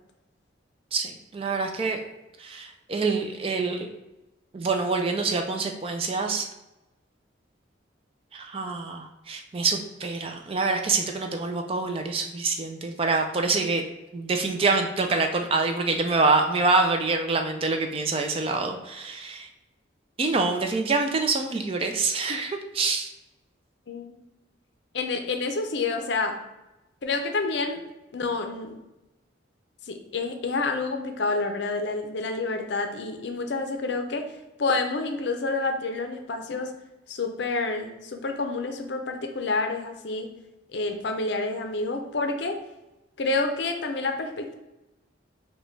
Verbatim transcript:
Sí, la verdad es que el, el, bueno, volviendo sí a consecuencias, ah, me supera. La verdad es que siento que no tengo el vocabulario suficiente para, por eso que definitivamente tengo que hablar con Adri porque ella me va, me va a abrir la mente de lo que piensa de ese lado. Y no, definitivamente no somos libres. En, e- en eso sí, o sea, creo que también no, sí, es, es algo complicado la verdad de la, de la libertad y, y muchas veces creo que podemos incluso debatirlo en espacios súper, súper comunes, súper particulares, así, eh, familiares, amigos, porque creo que también la perspectiva